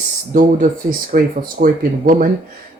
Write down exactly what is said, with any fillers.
Though the fifth grade for Scorpion woman,